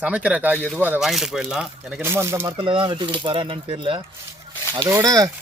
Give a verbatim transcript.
சமைக்கிற காய் எதுவோ அதை வாங்கிட்டு போயிடலாம். எனக்கு என்னமோ அந்த மரத்தில் தான் வெட்டி கொடுப்பாரா என்னன்னு தெரியல. அதோட